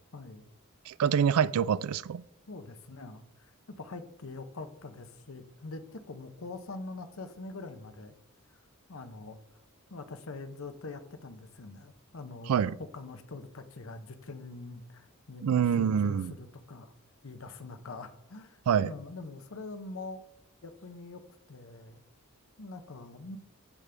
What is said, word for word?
はい。結果的に入ってよかったですか？そうですね。やっぱ入ってよかったですし、で、結構もう高さんの夏休みぐらいまで、あの、私はずっとやってたんですよね。あの、はい。う他の人たちが受験にーこう集中すん。るとか言い出す中、はい。うん、でもそれも逆に良くて、なんか、